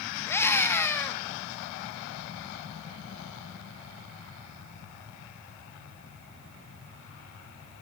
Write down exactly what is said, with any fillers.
(no speech)